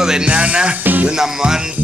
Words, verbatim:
de nana, de una man